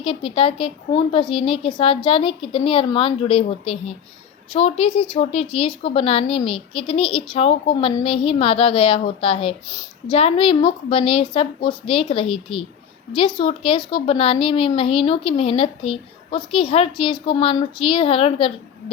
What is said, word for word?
के पिता के खून पसीने के साथ जाने कितने अरमान जुड़े होते हैं। छोटी सी छोटी चीज़ को बनाने में कितनी इच्छाओं को मन में ही मारा गया होता है। जाह्नवी मुख बने सब कुछ देख रही थी। जिस सूटकेस को बनाने में महीनों की मेहनत थी, उसकी हर चीज़ को मानो चीर हरण कर